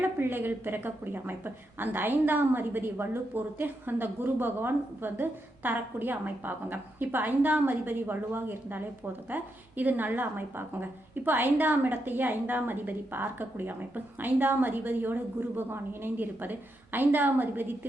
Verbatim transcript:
பிள்ளைகள் பிறக்கக்கூடிய அமைப்பு. அந்த ஐந்தாம் அதிபதி வலு பொறுத்தே அந்த குரு பகவான் வந்து தரக்கூடிய அமைப்பாகுங்க. இப்போ ஐந்தாம் அதிபதி வலுவாக இருந்தாலே போதுங்க, இது நல்ல அமைப்பாகுங்க. இப்போ ஐந்தாம் இடத்தையே ஐந்தாம் அதிபதி பார்க்கக்கூடிய அமைப்பு, ஐந்தாம் அதிபதியோட குரு பகவான் இணைந்து இருப்பது, ஐந்தாம் அதிபதி